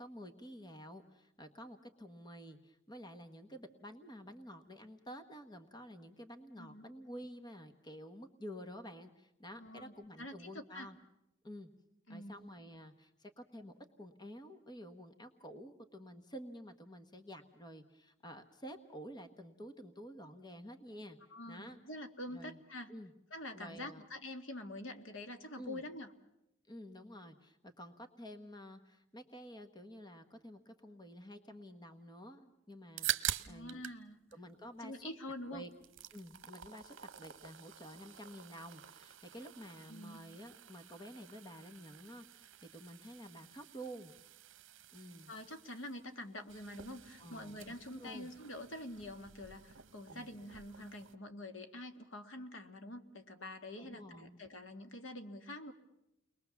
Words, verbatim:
có mười ký gạo, rồi có một cái thùng mì, với lại là những cái bịch bánh mà bánh ngọt để ăn Tết á, gồm có là những cái bánh ngọt, Ừm. bánh quy với lại kẹo, mứt dừa đồ á bạn. Đó, Ờ, cái đó cũng mạnh khá là thường thiết quân thực ha. to. Ừm, rồi xong Ừm. rồi, à, sẽ có thêm một ít quần áo, ví dụ quần áo cũ của tụi mình xin nhưng mà tụi mình sẽ giặt rồi, ờ, xếp ủi lại từng túi, từng túi gọn gàng hết nha. Ờ, Đó, cũng rất là tươm tất rồi ha. ừm, Chắc là cảm rồi, giác à của các em khi mà mới nhận cái đấy là chắc là vui Ừm. lắm nhỉ? Ừm, đúng rồi, rồi còn có thêm, ơ, mấy cái, ơ, kiểu như là, có thêm một cái phong bì là hai trăm nghìn đồng nữa, nhưng mà, ờ, À, tụi mình có chung ba là ít suất đặc hơn, đúng không? biệt, ừm, tụi mình có ba suất đặc biệt là hỗ trợ năm trăm nghìn đồng. Thì cái lúc mà Ừm. mời á, mời cậu bé này với bà lên nhận á, thì tụi mình thấy là bà khóc luôn. Ừm. Ờ, chắc chắn là người ta cảm động rồi mà, đúng không? Mọi Ờ, người bà đang khóc chung tay luôn. giúp đỡ rất là nhiều mà, kiểu là, ừ, gia đình hằn hoàn cảnh của mọi người ở đấy ai cũng khó khăn cả mà, đúng không? Kể cả bà đấy hay Đúng là cả rồi. kể cả là những cái gia đình người khác luôn.